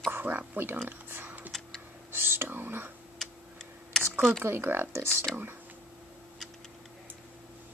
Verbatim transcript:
Crap, we don't have stone. Let's quickly grab this stone.